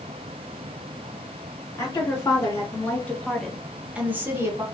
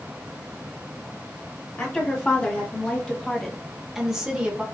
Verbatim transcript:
After her father had from life departed, and the city of